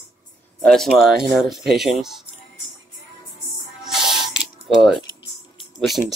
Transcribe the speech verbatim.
That's my notifications. But listen